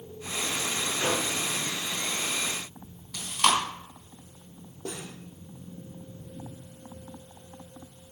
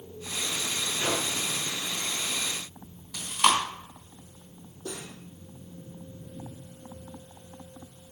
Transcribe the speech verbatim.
(no speech)